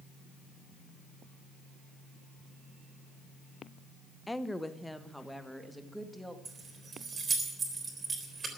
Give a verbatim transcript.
Anger with him, however, is a good deal